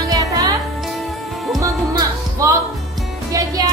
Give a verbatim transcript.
गया था घुमा घुमा वॉक, क्या किया